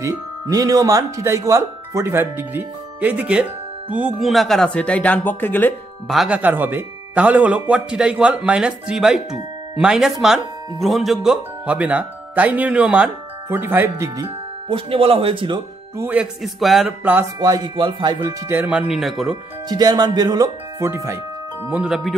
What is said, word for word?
নিয়ে নেওয়া মান theta equal forty five degree. এইদিকে টু গুণ আকার আছে, তাই ডান পক্ষে গেলে ভাগ আকার হবে, তাহলে হলো কট theta equal minus three by two. Minus মান গ্রহণযোগ্য হবে না, তাই নির্ণয় মান ফর্টি ফাইভ ডিগ্রি। প্রশ্নে বলা হয়েছিল two x square plus Y equal five হলে থিটা এর মান নির্ণয় করো, থিটা এর মান বের হলো ফর্টি ফাইভ। বন্ধুরা ভিডিও